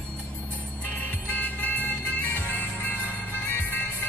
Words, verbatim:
(no speech)